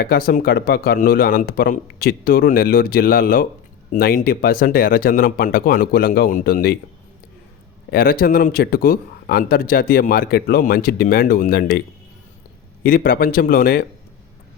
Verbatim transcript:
ప్రకాశం, కడప, కర్నూలు, అనంతపురం, చిత్తూరు, నెల్లూరు జిల్లాల్లో ninety percent ఎర్రచందనం పంటకు అనుకూలంగా ఉంటుంది. ఎర్రచందనం చెట్టుకు అంతర్జాతీయ మార్కెట్లో మంచి డిమాండ్ ఉందండి. ఇది ప్రపంచంలోనే